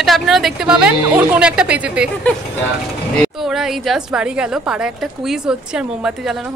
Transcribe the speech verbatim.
এটা আপনারা দেখতে পাবেন ওর কোন একটা পেজেতে। তো ওরা এই জাস্ট বাড়ি গেল, পাড়ায় একটা কুইজ হচ্ছে আর মোমবাতি জ্বালানো